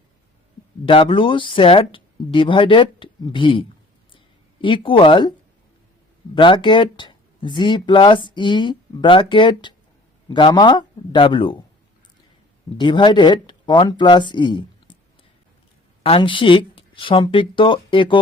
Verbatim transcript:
W স্যাট divided V equal bracket G plus E bracket gamma W divided one plus E আংশিক সম্পৃক্ত একক